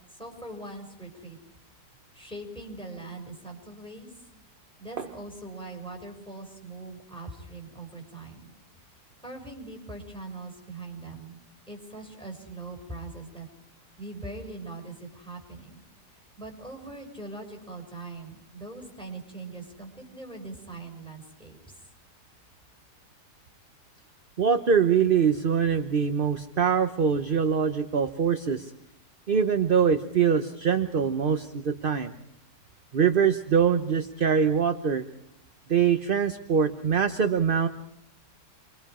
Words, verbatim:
So for one's retreat, shaping the land in subtle ways, that's also why waterfalls move upstream over time, carving deeper channels behind them. It's such a slow process that we barely notice it happening. But over geological time, those tiny changes completely redesign landscapes. Water really is one of the most powerful geological forces, even though it feels gentle most of the time. Rivers don't just carry water, they transport massive amounts